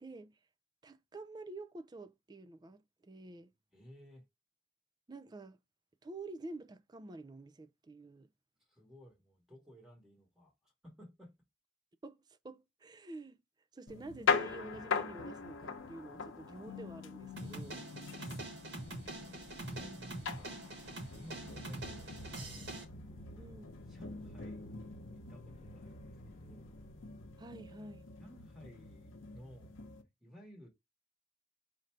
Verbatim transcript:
で、タッカンマリ横丁っていうのがあって、ええなんか、通り全部タッカンマリのお店っていう。すごい、もうどこ選んでいいのか。そうそう。そしてなぜ全員同じメニューを出すのかっていうのはちょっと疑問ではあるんですけど。はいはい。上海のいわゆる